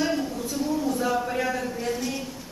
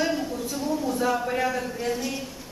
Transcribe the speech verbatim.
В цілому за порядок денний